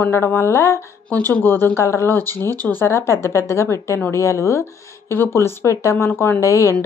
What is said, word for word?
ఉండడం వల్ల కొంచెం గోధుమ కలర్లో వచ్చినాయి. చూసారా పెద్ద పెద్దగా పెట్టాను ఒడియాలు. ఇవి పులుసు పెట్టామనుకోండి ఎండు